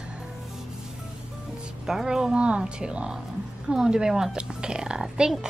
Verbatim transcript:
Let's burrow along too long. How long do they want this? Okay, I think